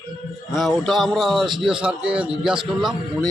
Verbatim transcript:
হ্যাঁ, ওটা আমরা এসডিও স্যারকে জিজ্ঞাসা করলাম, উনি